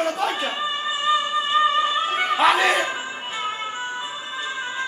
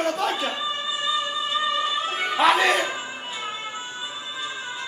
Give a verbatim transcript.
علي